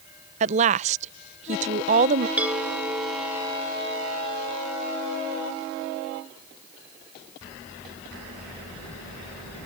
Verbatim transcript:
At last, he threw all the money.